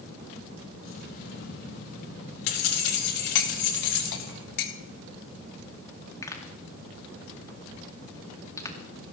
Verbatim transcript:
(no speech)